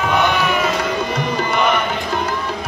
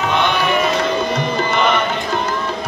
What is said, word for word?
(no speech)